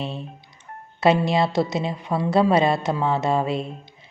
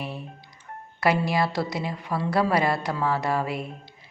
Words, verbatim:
കന്യാത്വത്തിന് ഭംഗം വരാത്ത മാതാവേ,